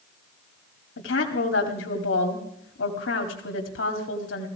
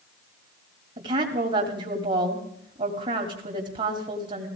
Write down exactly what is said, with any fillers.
A cat rolled up into a ball, or crouched with its paws folded under